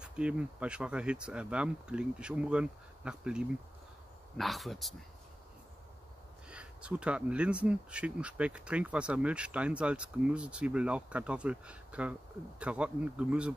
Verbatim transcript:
geben, bei schwacher Hitze erwärmen, gelegentlich umrühren, nach Belieben nachwürzen. Zutaten: Linsen, Schinken, Speck, Trinkwasser, Milch, Steinsalz, Gemüse, Zwiebel, Lauch, Kartoffel, Kar Karotten, Gemüse,